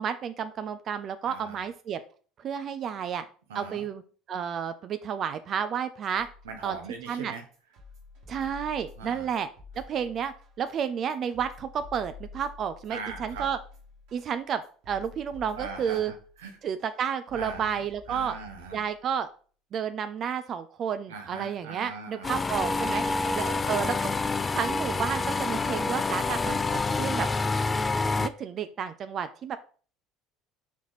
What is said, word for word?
มัดเป็นกำ ๆ ๆ ๆ แล้วก็อเอาไม้า เสียบ เพื่อให้ยายอะอเอาไป า เอ่อ ไปถวายพระ ไหว้พระตอนทมันหอมดี่้ทนี่่านนใช่ไ่หม? ะ ใช่ อนั่นแหละ า แล้วเพลงเนี้ย แล้วเพลงเนี้ยในวัดเขาก็เปิด นึกภาพออกใช่ไหม อา อีฉันก็ ครับ อีฉันกับ เอ่อ ลูกพี่ลูกน้อง อก็า คือถือตะกร้าคนละใบ แล้วกๆ อ็ ยา ๆ ยก็เดินนำหน้า สอง คน อะฮอะไรอย่างเงี้ย นึกภะ าพออกใช่ไหม ๆ แล้ว เออ แล้วก็ทั้งหมู่บ้านก็จะมีเพลงยอดรักอะ ที่แบบ นึกถึงเด็กต่างจังหวัดที่แบบ